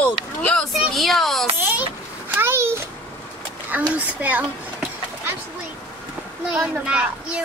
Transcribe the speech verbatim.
Dios míos. Hi. I almost fell. Absolutely. No, you're not.